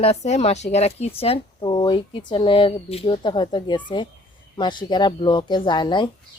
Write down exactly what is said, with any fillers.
আছে মাসিকারা কিচেন, তো ওই কিচেনের ভিডিওতে হয়তো গেছে, মাসিকারা ব্লকে যায় নাই।